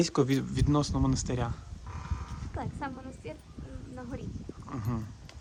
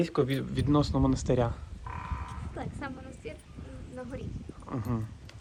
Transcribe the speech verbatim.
Близько відносно монастиря. Так, сам монастир на горі. Ага.